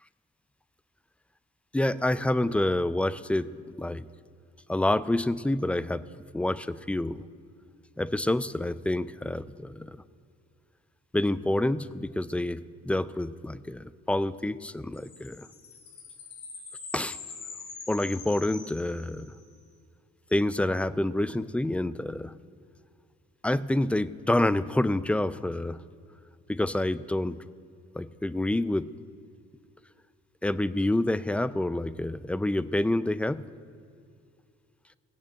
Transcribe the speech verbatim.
Yeah, I haven't uh, watched it like a lot recently, but I have watched a few episodes that I think have uh, been important because they dealt with like uh, politics and like uh, or like important uh, things that happened recently, and uh, I think they've done an important job uh, because I don't like agree with every view they have or like uh, every opinion they have.